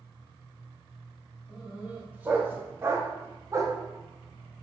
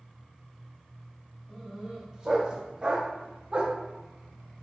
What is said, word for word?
(no speech)